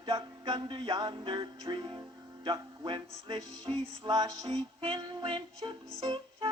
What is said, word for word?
duck under yonder tree. Duck went slishy, sloshy, hen went gypsy.